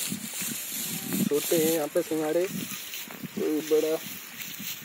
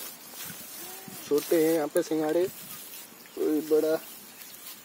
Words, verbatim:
छोटे हैं यहाँ पे सिंघाड़े, कोई बड़ा